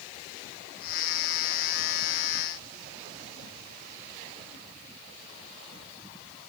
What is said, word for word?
(no speech)